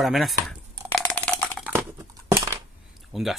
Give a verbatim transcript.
Amenaza. Un dos.